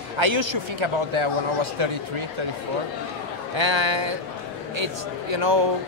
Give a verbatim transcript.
I used to think about that when I was thirty-three, thirty-four. And it's, you know,